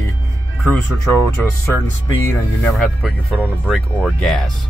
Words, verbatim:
cruise control to a certain speed, and you never have to put your foot on the brake or gas.